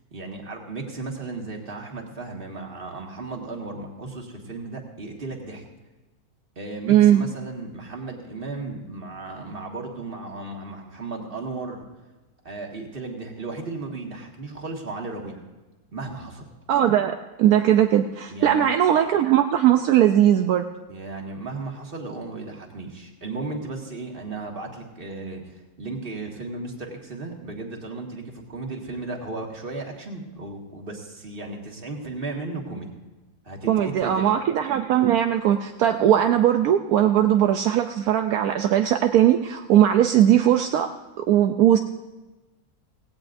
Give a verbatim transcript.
يعني عار- ميكس مثلا زي بتاع احمد فهمي مع محمد انور مع اسس في الفيلم ده يقتلك ضحك. آه، ميكس امم. مثلا محمد امام مع مع برضه مع مع مع محمد انور. آه، يقتلك ضحك. الوحيد اللي ما بيضحكنيش خالص هو علي ربيع مهما حصل. اه، ده ده كده كده. لا، مع انه يعني والله كان في مسرح مصر لذيذ برضه. يعني مهما حصل هو ما بيضحكنيش. المهم انت بس ايه، انا هبعت لك آه، لينك فيلم مستر اكس ده بجد. طالما انت ليكي في الكوميدي، الفيلم ده هو شويه اكشن و- وبس يعني تسعين في المية منه كوميدي. كوميدي، اه، ما هو هتتقتل. اكيد احمد فهمي هيعمل كوميدي. طيب، وانا برضو وانا برضو برشح لك تتفرج على اشغال شقة تاني، ومعلش دي فرصة. و...